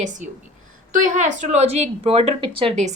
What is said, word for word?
कैसी होगी। तो यहाँ एस्ट्रोलॉजी एक ब्रॉडर पिक्चर दे